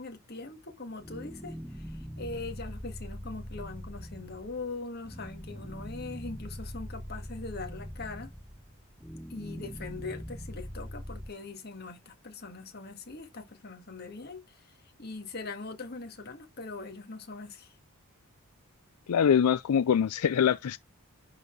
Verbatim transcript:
el tiempo, como tú dices, eh, ya los vecinos como que lo van conociendo a uno, saben quién uno es, incluso son capaces de dar la cara y defenderte si les toca, porque dicen, no, estas personas son así, estas personas son de bien, y serán otros venezolanos, pero ellos no son así. Claro, es más como conocer a la persona